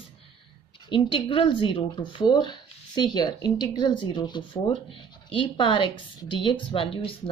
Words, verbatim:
integral zero to four. See here, integral zero to four, e power x dx value is